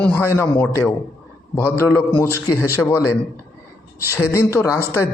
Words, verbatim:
হয় না মোটেও। ভদ্রলোক মুচকি হেসে বলেন, সেদিন তো রাস্তায়